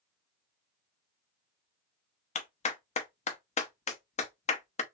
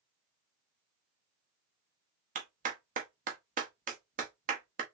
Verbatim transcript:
(no speech)